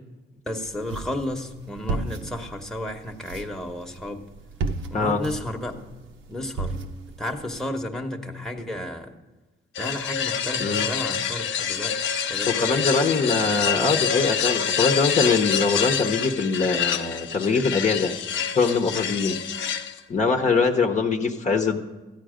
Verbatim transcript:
بس بنخلص ونروح نتسحر سوا احنا كعيلة او اصحاب، ونقعد اه. نسهر بقى. نسهر. انت عارف السهر زمان ده كان حاجة، لا لا، حاجة مختلفة مم. تماما عن السهر بتاع دلوقتي. ولا انت وكمان ايه؟ زمان اه دي حقيقة فعلا. وكمان زمان كان ال- رمضان كان بيجي في ال- كان بيجي في الأجازة، كنا بنبقى فاضيين. إنما إحنا دلوقتي رمضان بيجي في عز